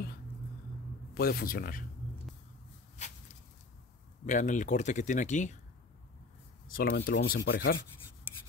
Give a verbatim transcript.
puede funcionar. Vean el corte que tiene aquí. Solamente lo vamos a emparejar